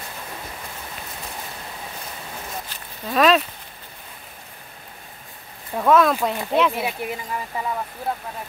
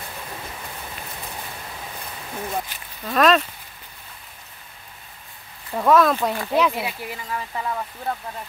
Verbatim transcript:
Ajá. Recojan, pues, empiecen. Mira, aquí vienen a aventar la basura para